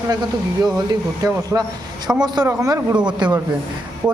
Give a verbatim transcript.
আপনারা কিন্তু ঘিও হলদি ভুট্টা মশলা সমস্ত রকমের গুঁড়ো করতে পারবেন।